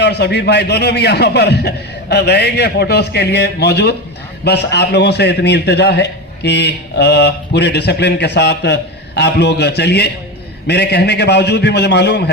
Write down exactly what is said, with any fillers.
और सबीर भाई दोनों भी यहाँ पर रहेंगे फोटोज के लिए मौजूद। बस आप लोगों से इतनी इल्तिजा है कि पूरे डिसिप्लिन के साथ आप लोग चलिए। मेरे कहने के बावजूद भी मुझे मालूम है